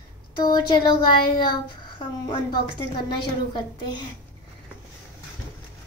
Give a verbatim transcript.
तो चलो गाइस अब हम अनबॉक्सिंग करना शुरू करते हैं।